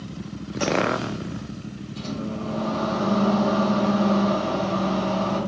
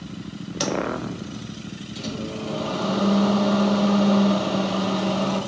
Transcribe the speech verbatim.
(no speech)